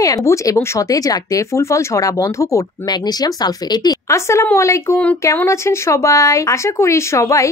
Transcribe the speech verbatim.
সবুজ এবং সতেজ রাখতে ফুল ফল ঝরা বন্ধ করতে ম্যাগনেসিয়াম সালফেট এটি। আসসালামু আলাইকুম, কেমন আছেন সবাই? আশা করি সবাই